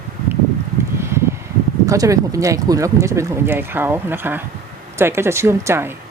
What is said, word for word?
เขาจะเป็นห่วงเป็นใยคุณแล้วคุณก็จะเป็นห่วงเป็นใยเขานะคะใจก็จะเชื่อมใจ